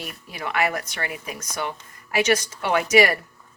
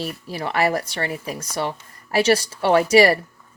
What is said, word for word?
you know, eyelets or anything. So I just, oh, I did.